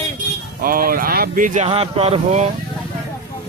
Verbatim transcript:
और आप भी जहाँ पर हो